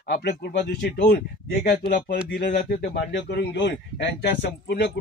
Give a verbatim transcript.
आपल्या कृपा दृष्टी ठेवून जे काय तुला फळ दिलं जाते ते मान्य करून घेऊन यांच्या संपूर्ण